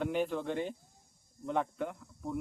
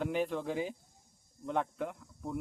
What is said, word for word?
furnace वगैरे लागतं पूर्ण